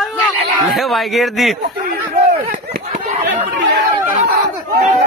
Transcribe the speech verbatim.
ले भाई गिर दी।